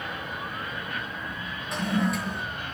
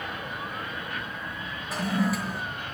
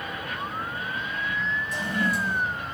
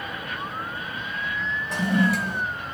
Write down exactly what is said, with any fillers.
(no speech)